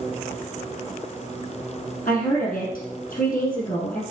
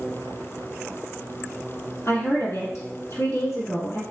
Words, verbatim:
I heard of it three days ago at